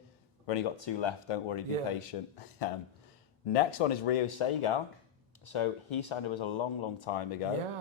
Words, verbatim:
We've only got two left, don't worry, be yeah. patient. Um, next one is Ryo Segal. So he signed with us a long, long time ago. Yeah.